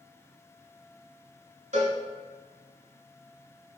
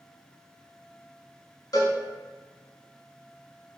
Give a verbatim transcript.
(no speech)